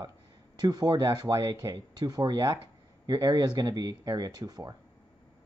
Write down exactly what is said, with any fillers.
two four dash Y A K, two four yak, your area is going to be area two four.